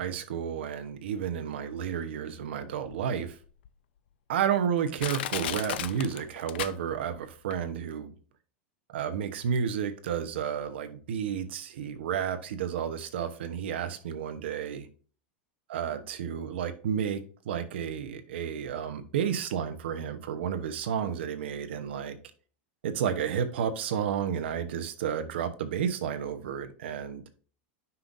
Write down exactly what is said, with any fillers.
high school and even in my later years of my adult life, I don't really care for rap music. However, I have a friend who uh, makes music, does uh, like beats, he raps, he does all this stuff, and he asked me one day uh, to like make like a a um, bass line for him for one of his songs that he made, and like it's like a hip hop song, and I just uh, dropped the bass line over it, and